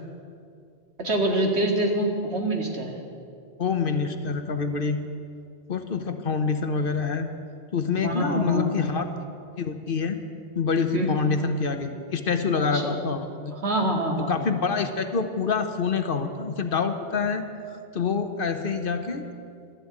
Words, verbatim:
अच्छा वो Ritesh Deshmukh home minister है। होम मिनिस्टर काफी बड़ी पोस्ट, तो उसका फाउंडेशन वगैरह है, तो उसमें एक हाँ ना मतलब कि हाँ। हाथ की मूर्ति होती है बड़ी, उसी हम्म। फाउंडेशन के आगे स्टैचू लगा अच्छा। रखा होता है वहां पे। हाँ हाँ हाँ तो हाँ काफी हाँ। बड़ा स्टैचू पूरा सोने का होता है, उसे डाउट होता है तो वो ऐसे ही जाके